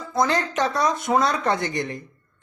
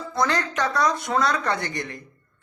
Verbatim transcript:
অনেক টাকা সোনার কাজে গেলে।